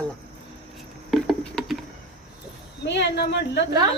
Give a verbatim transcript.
मी यांना म्हटलं